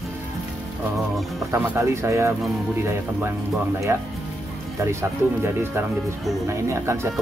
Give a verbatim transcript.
Uh, pertama kali saya membudidayakan bawang dayak dari satu menjadi sekarang jadi sepuluh. Nah ini akan saya